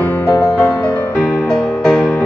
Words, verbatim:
(no speech)